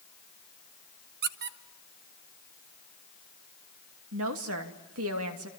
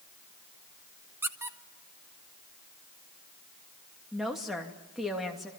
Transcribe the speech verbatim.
No, sir, Theo answered.